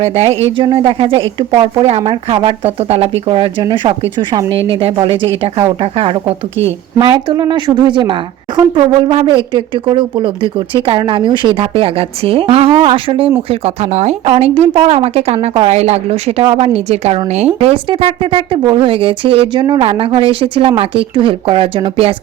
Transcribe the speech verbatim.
দেয়। এর জন্য দেখা যায় একটু পরপরে আমার খাবার তত্ত্বতালাপি করার জন্য সবকিছু সামনে এনে দেয়, বলে যে এটা খা ওটা খা আরো কত কি। মায়ের তুলনা শুধুই যে মা। এখন প্রবলভাবে একটু একটু করে উপলব্ধি করছি, কারণ আমিও সেই ধাপে আগাচ্ছি। মা হওয়া আসলে মুখের কথা নয়। অনেকদিন পর আমাকে কান্না করাই লাগলো, সেটাও আবার নিজের কারণে। রেস্টে থাকতে থাকতে বোর হয়ে গেছি, এর জন্য রান্নাঘরে এসেছিলাম মাকে একটু হেল্প করার জন্য। পেঁয়াজ